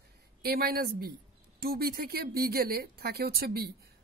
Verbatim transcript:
এ minus B, two B থেকে B গেলে থাকে হচ্ছে বি,